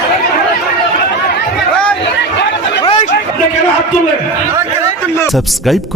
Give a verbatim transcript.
subscribe